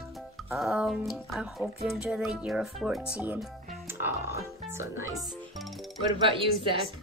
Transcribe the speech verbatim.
Um, I hope you enjoy the year of fourteen. Aw, so nice. What about you, Zach?